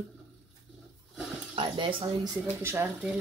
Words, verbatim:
A destra devi essere che c'è